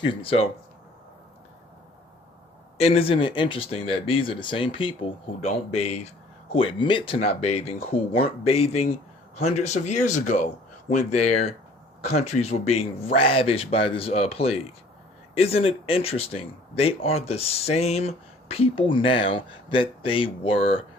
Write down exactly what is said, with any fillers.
excuse me. So, and isn't it interesting that these are the same people who don't bathe, who admit to not bathing, who weren't bathing hundreds of years ago when their countries were being ravaged by this uh, plague? Isn't it interesting? They are the same people now that they were